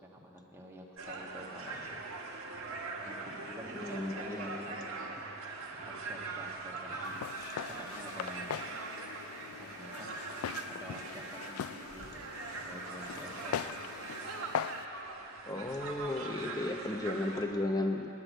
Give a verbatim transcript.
fenomena yang selalu saya alami. Kebetulan pekerjaan saya yang harus saya lakukan katanya ada ada jabatan oh gitu ya, perjuangan-perjuangan